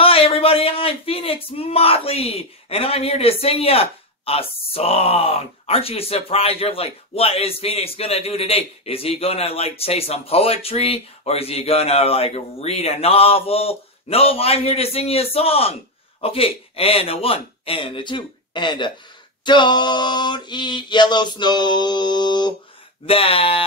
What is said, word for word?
Hi everybody, I'm Phoenix Motley, and I'm here to sing you a song. Aren't you surprised? You're like, what is Phoenix gonna do today? Is he gonna like say some poetry? Or is he gonna like read a novel? No, I'm here to sing you a song. Okay, and a one, and a two, and a don't eat yellow snow. That